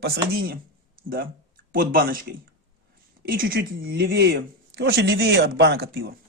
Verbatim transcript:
посередине, да, под баночкой. И чуть-чуть левее, короче, левее от банок от пива.